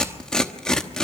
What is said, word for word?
(no speech)